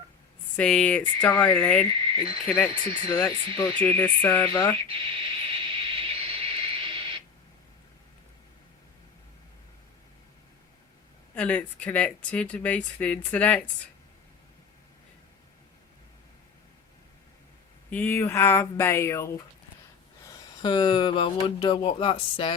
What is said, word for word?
See, it's dialing and connecting to the Lexibot Genius server. And it's connected me to the internet. You have mail. Um, I wonder what that says.